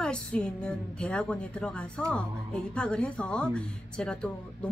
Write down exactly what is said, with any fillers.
할 수 있는 대학원에 들어가서 아. 입학을 해서 음. 제가 또